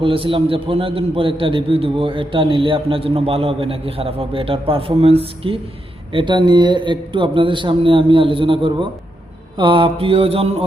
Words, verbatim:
বলেছিলাম যে পনেরো দিন পর একটা রিভিউ দেবো, এটা নিলে আপনার জন্য ভালো হবে নাকি খারাপ হবে, এটার পারফরমেন্স কি, এটা নিয়ে একটু আপনাদের সামনে আমি আলোচনা করব। প্রিয়জন